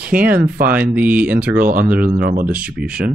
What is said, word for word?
can find the integral under the normal distribution.